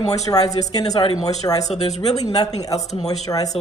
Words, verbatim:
moisturize. Your skin is already moisturized, so there's really nothing else to moisturize. So